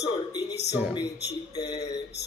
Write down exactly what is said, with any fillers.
Professor, inicialmente, é. É,